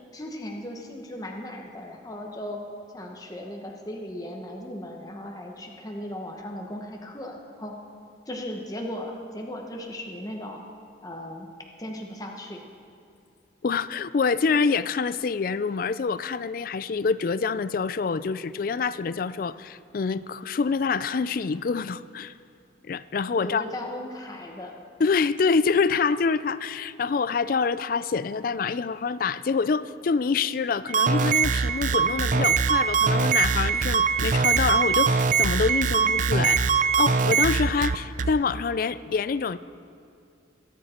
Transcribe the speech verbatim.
之前就兴致满满的，然后就想学那个 C 语言来入门，然后还去看那种网上的公开课，然后就是结果结果就是属于那种呃坚持不下去。我我竟然也看了 C 语言入门，而且我看的那个还是一个浙江的教授，就是浙江大学的教授，嗯，说不定咱俩看是一个呢。然然后我照叫温凯的，对对，就是他就是他，然后我还照着他写那个代码一行行打，结果就就迷失了，可能是他那个屏幕滚动的比较快吧，可能我哪行就是没抄到，然后我就怎么都运算不出来。哦，我当时还在网上连连那种